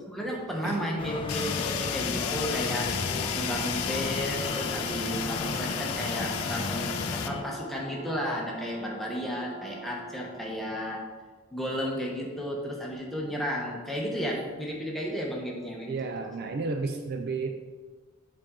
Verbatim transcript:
Sebenarnya pernah main game kayak gitu, kayak membangun base atau membangun base kayak apa pasukan gitulah, ada kayak barbarian, kayak archer, kayak golem kayak gitu, terus abis itu nyerang kayak gitu ya, mirip-mirip kayak gitu ya bang gamenya. Iya, nah ini lebih lebih